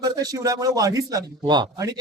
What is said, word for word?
करता शिवरायामुळे वाढीच लागली आणि